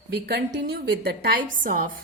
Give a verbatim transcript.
we continue with the types of